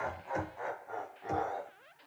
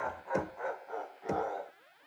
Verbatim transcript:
(no speech)